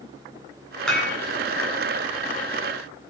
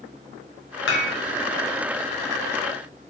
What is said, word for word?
(no speech)